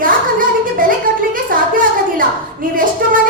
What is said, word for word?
ಯಾಕಂದ್ರೆ ಅದಕ್ಕೆ ಬೆಲೆ ಕಟ್ಟಲಿಕ್ಕೆ ಸಾಧ್ಯ ಆಗೋದಿಲ್ಲ. ನೀವೆಷ್ಟು ಮನೆ